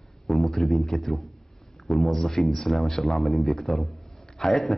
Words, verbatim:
والمطربين كتروا والموظفين بسم الله ما شاء الله عمالين بيكتروا. حياتنا